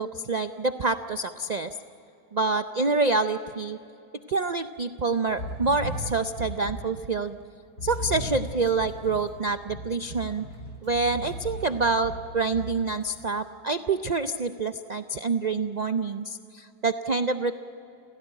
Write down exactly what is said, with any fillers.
looks like the path to success, but in reality, it can leave people more, more exhausted than fulfilled. Success should feel like growth, not depletion. When I think about grinding nonstop, I picture sleepless nights and drained mornings. That kind of